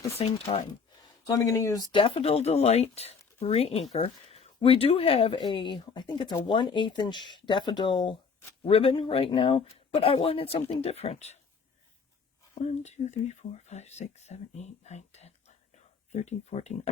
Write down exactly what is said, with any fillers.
the same time. So I'm going to use Daffodil Delight Re-Inker. We do have a, I think it's a one eighth inch daffodil ribbon right now, but I wanted something different. one, two, three, four, five, six, seven, eight, nine, ten, eleven, twelve, thirteen, fourteen.